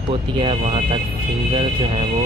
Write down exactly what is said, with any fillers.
होती है वहाँ तक फिंगर जो है वो